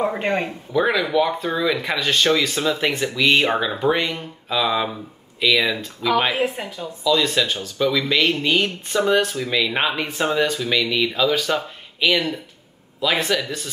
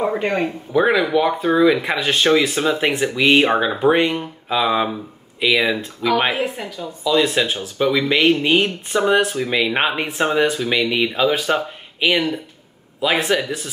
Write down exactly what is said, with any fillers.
what we're doing. We're gonna walk through and kind of just show you some of the things that we are gonna bring. Um, and we all might- All the essentials. All the essentials. But we may need some of this, we may not need some of this, we may need other stuff. And like I said, this is